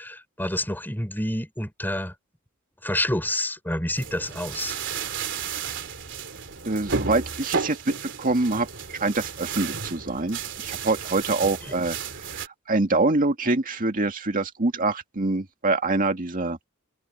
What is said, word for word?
war das noch irgendwie unter Verschluss? Wie sieht das aus? Äh, soweit ich es jetzt mitbekommen habe, scheint das öffentlich zu sein. Ich habe heute auch äh, einen Download-Link für das, für das Gutachten bei einer dieser